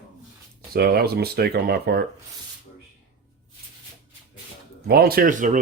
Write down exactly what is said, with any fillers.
So that was a mistake on my part. Volunteers is a really